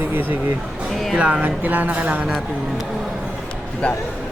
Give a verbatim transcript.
Sige, sige. Kailangan, kailangan na kailangan natin yan. Diba?